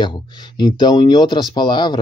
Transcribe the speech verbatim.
erro. Então, em outras palavras,